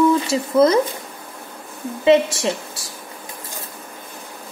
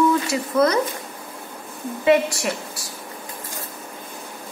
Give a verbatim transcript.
beautiful bedsheet.